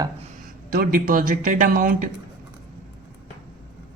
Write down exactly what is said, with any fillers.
तो deposited amount